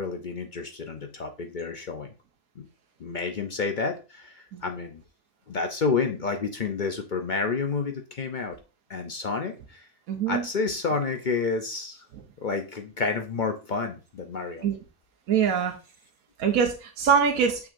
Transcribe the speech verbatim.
really been interested in the topic they're showing. Make him say that. I mean, that's a win. Like between the Super Mario movie that came out and Sonic, I'd say Sonic is like kind of more fun than Mario. Yeah, I guess Sonic is